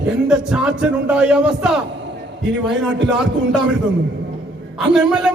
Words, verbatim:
എന്റെ ചാച്ചനുണ്ടായ അവസ്ഥ ഇനി വയനാട്ടിൽ ആർക്കും ഉണ്ടാവരുതെന്നും അന്ന് എം എൽ എ